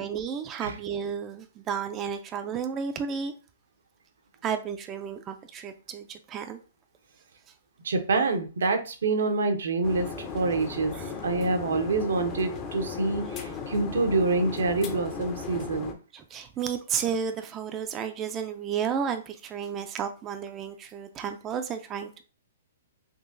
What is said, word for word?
Journey, have you done any traveling lately? I've been dreaming of a trip to Japan. Japan, that's been on my dream list for ages. I have always wanted to see Kyoto during cherry blossom season. Me too, the photos are just unreal. I'm picturing myself wandering through temples and trying to